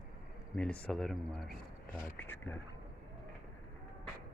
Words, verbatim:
Melisalarım var, daha küçükler.